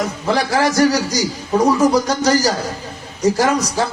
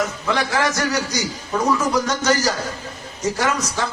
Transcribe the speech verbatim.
ભલે કરે છે વ્યક્તિ પણ ઉલટું બંધન થઈ જાય એ કર્મ